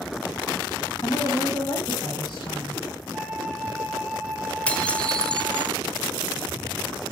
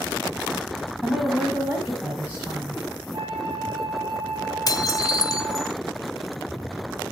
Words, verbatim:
I never learned to like it by this time.